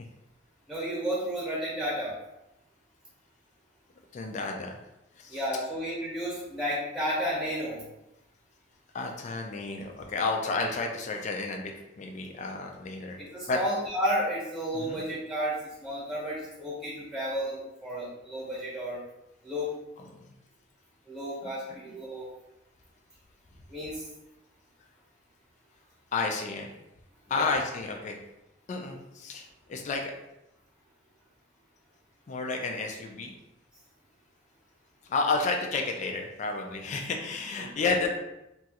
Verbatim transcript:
No, you go through Ratan Tata. Ratan Tata. Yeah, so he introduced like Tata Nano. Tata Nano. Okay, I'll try. I'll try to search it in a bit, maybe uh, later. It's a But small car. It's a low mhm. budget car. It's a small car, but it's okay to travel for a low budget or low um, low cost. Low means I see it. Ah, I yeah. see. Okay. Mm-mm. It's like more like an S U V. I'll, I'll try to check it later, probably. yeah, the,